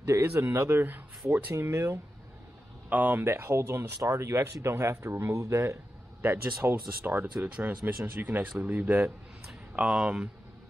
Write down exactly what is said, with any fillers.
There is another fourteen mil um, that holds on the starter. You actually don't have to remove that. That just holds the starter to the transmission, so you can actually leave that. Um,